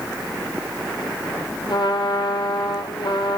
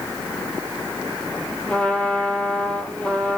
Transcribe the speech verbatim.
(no speech)